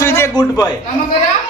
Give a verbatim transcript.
तुझे good boy.